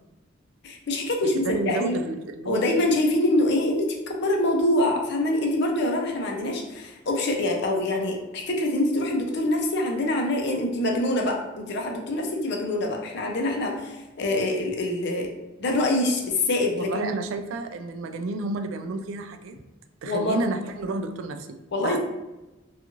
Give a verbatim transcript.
مش حكاية مش ده بيزود مصدقين، ال هو دايمًا شايفين إنه إيه، إن أنتِ مكبّرة الموضوع، فاهماني؟ أنتِ برضه يا رنا إحنا ما عندناش option يعني أو يعني فكرة إن أنتِ تروحي لدكتور نفسي عندنا عاملاه إيه، أنتِ مجنونة بقى، أنتِ رايحة لدكتور نفسي أنتِ مجنونة بقى، إحنا عندنا إحنا آآ ال ال ده الرأي الش السائد، والله أنا لكن شايفة إن المجانين هم اللي بيعملون فينا حاجات تخلّينا والله نحتاج نروح لدكتور نفسي، والله